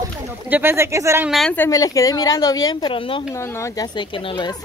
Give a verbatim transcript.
Yo pensé que eso eran nances, me les quedé mirando bien, pero no, no, no, ya sé que no lo es.